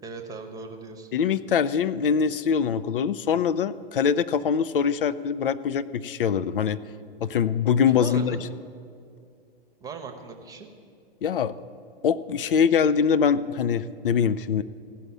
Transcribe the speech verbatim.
Evet abi, doğru diyorsun. Benim ilk tercihim En-Nesyri'yi yollamak olurdu. Sonra da kalede kafamda soru işaretleri bırakmayacak bir kişiyi alırdım. Hani atıyorum bugün Kimi bazında alırdın? işte Var mı aklında bir kişi? ya o şeye geldiğimde ben hani ne bileyim şimdi